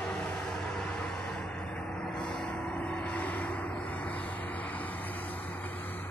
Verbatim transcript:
(no speech)